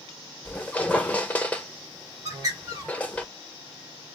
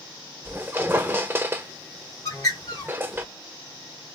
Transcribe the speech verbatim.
(no speech)